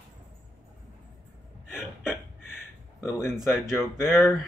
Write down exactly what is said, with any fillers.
Little inside joke there.